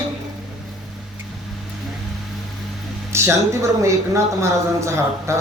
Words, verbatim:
शांतीब्रह्म एकनाथ महाराजांचा हा अठरा